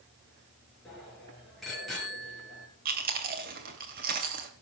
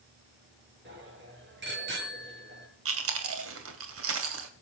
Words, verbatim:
(no speech)